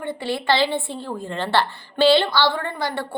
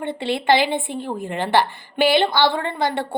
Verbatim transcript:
விபத்திலே தலைநசுங்கி உயிரிழந்தார். மேலும் அவருடன் வந்த